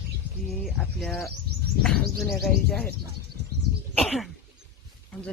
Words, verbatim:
की आपल्या जुन्या गायी ज्या आहेत ना